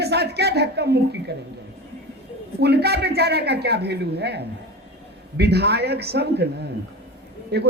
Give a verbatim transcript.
साथ क्या धक्का मुक्की करेंगे? उनका बेचारा का क्या वैल्यू है? विधायक संघ न